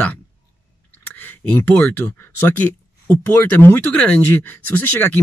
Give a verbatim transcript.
tá em Porto, só que o Porto é muito grande. Se você chegar aqui